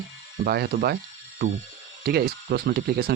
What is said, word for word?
Bye है तो by two, ठीक है। इस क्रॉस मल्टीप्लिकेशन